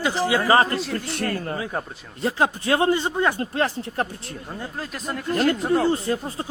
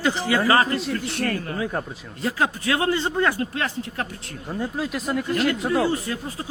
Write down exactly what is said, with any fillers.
Яка причина? Ну яка причина? Яка причина? Я вам не зобов'язаний пояснити, яка причина. Та не плюйтеся, не кричіть. Я не плююся, я просто